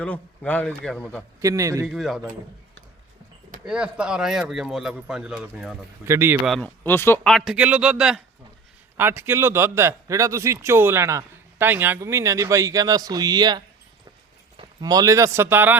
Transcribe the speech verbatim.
ਚਲੋ ਗਾਂ ਅਗਲੇ ਦੀ ਕਿਸਮਤ ਆ। ਕਿੰਨੇ ਦੀ ਤਰੀਕ ਵੀ ਦੱਸ ਦਾਂਗੇ। ਇਹ ਸਤਾਰਾਂ ਹਜ਼ਾਰ ਰੁਪਏ ਮੁੱਲ ਆ, ਕੋਈ ਪੰਜ ਲਾ ਦੋ ਪੰਜਾਹ ਲਾ ਦੋ ਕੱਢੀਏ ਬਾਹਰ ਨੂੰ। ਉਸ ਤੋਂ ਅੱਠ ਕਿਲੋ ਦੁੱਧ ਹੈ, ਅੱਠ ਕਿਲੋ ਦੁੱਧ ਹੈ ਜਿਹੜਾ ਤੁਸੀਂ ਝੋ ਲੈਣਾ। ਢਾਈਆਂ ਕੁ ਮਹੀਨਿਆਂ ਦੀ ਬਾਈ ਕਹਿੰਦਾ ਸੂਈ ਹੈ। ਮੁੱਲ ਇਹਦਾ ਸਤਾਰਾਂ